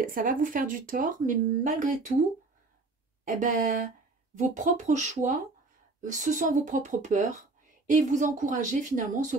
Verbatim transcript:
Ça va vous faire du tort, mais malgré tout, eh ben, vos propres choix, ce sont vos propres peurs et vous encouragez finalement ce